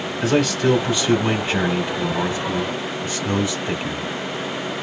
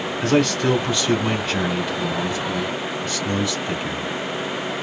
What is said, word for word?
As I still pursued my journey to the North Pole, the snows thickened.